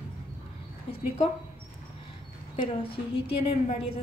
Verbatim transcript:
¿Me explico? Pero sí, sí tienen variedad